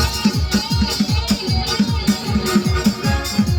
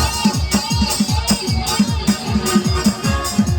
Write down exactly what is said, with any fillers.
(no speech)